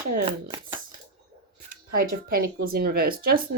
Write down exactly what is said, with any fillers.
Page of Pentacles in reverse. Just